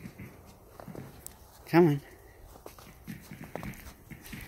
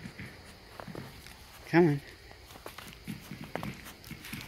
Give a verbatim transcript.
Come on.